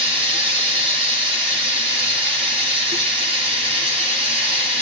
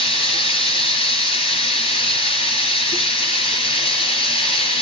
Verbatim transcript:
(no speech)